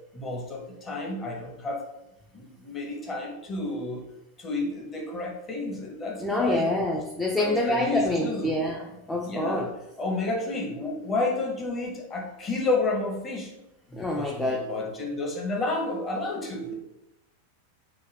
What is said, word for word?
Most of the time I don't have many time to to eat the correct things. That's No, why yes. The same those that I that used means, to. yeah, of Yeah, course. omega three. Why don't you eat a kilogram of fish? Oh my Because my God. budget doesn't allow allow to.